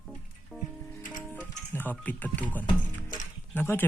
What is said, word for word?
นะครับปิดประตูก่อนแล้วก็จะ